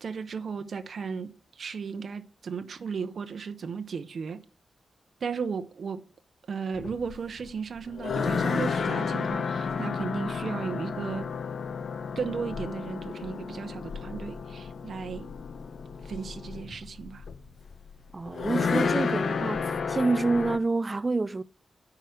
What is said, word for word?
在这之后再看是应该怎么处理或者是怎么解决。但是我我呃，如果说事情上升到比较相对复杂的情况，那肯定需要有一个更多一点的人组成一个比较小的团队来分析这件事情吧。哦，那除了这个的话，现实生活当中还会有什么